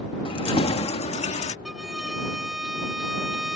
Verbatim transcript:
(no speech)